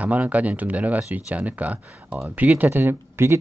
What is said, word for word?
사만 원까지는 좀 내려갈 수 있지 않을까. 어, 비기타, 비기